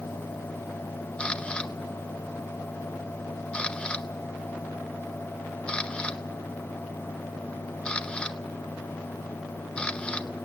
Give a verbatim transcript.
(no speech)